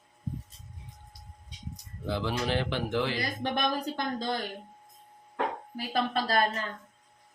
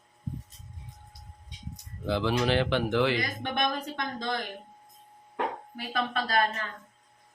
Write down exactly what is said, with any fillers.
Laban mo na yung Pandoy. Yes, babawan si Pandoy. May pampagana.